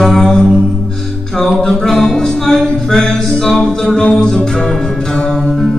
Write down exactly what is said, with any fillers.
Cloud the brows, my face of the rose of brown town.